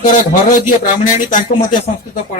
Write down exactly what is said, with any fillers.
ଘର ଯିଏ ବ୍ରାହ୍ମଣିଆଣୀ ତାଙ୍କୁ ମଧ୍ୟ ସଂସ୍କୃତ